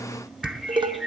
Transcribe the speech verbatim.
(no speech)